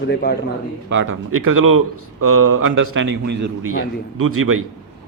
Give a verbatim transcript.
ਦੇ ਪਾਰਟਨਰ ਦੀ ਪਾਰਟਨਰ ਇੱਕ ਤਾਂ ਚਲੋ ਅੰਡਰਸਟੈਂਡਿੰਗ ਹੋਣੀ ਜ਼ਰੂਰੀ ਹੈ। ਦੂਜੀ ਬਾਈ